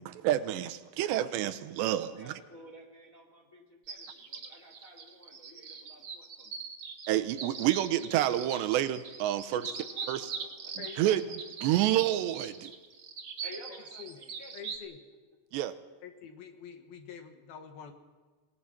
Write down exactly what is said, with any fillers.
Get that man, some- get that man some love. Man. Hey, we we gonna get to Tyler Warner later. Um, first, first. Good Lord. A C, A C, yeah. A C. We we we gave him. That was one of